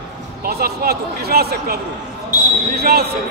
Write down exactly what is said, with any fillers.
По захвату прижался к ковру. Прижался.